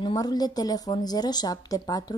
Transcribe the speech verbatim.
Numărul de telefon zero șapte patru